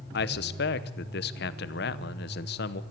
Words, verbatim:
I suspect that this Captain Ratlin is in some